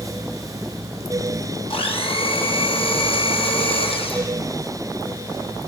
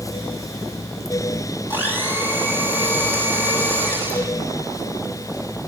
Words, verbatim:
(no speech)